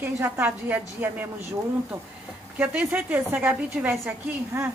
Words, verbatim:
quem já tá dia a dia mesmo junto. Porque eu tenho certeza, se a Gabi tivesse aqui,